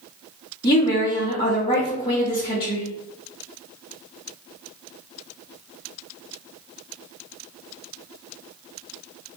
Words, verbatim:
You, Mariana, are the rightful queen of this country.